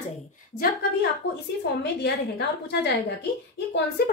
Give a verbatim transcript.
चाहिए। जब कभी आपको इसी फॉर्म में दिया रहेगा और पूछा जाएगा कि ये कौन से